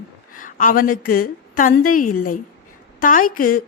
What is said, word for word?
அவனுக்கு தந்தை இல்லை. தாய்க்கு